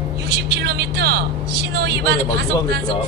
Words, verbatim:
육십 킬로미터 신호 위반 과속 단속